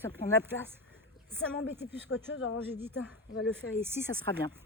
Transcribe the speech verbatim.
Ça prend de la place. Ça m'embêtait plus qu'autre chose, alors j'ai dit, on va le faire ici, ça sera bien.